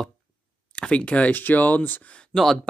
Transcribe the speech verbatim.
I think Curtis Jones, not had